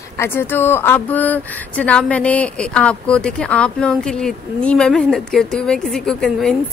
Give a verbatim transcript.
अच्छा, तो अब जनाब मैंने आपको देखें, आप लोगों के लिए नहीं मैं मेहनत करती हूँ, मैं किसी को कन्विंस